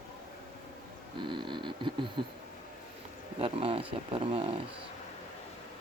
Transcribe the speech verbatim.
Hmm. Sabar mas, sabar mas.